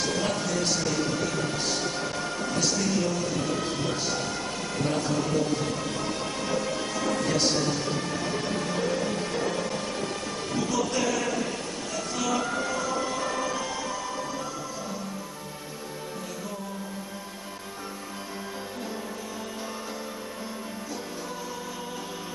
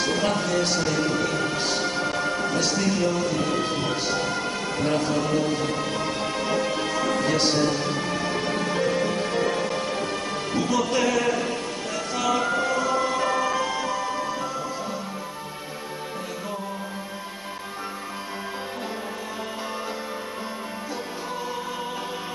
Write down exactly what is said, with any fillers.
Βράδες αεροπλές, μες στη λόδια οχής, γράφω λόγια για σένα που ποτέ δεν θα πω. Εγώ